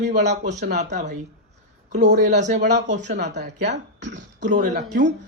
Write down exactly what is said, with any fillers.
भी बड़ा क्वेश्चन आता है भाई, क्लोरेला से बड़ा क्वेश्चन आता है। क्या? क्लोरेला। क्यों?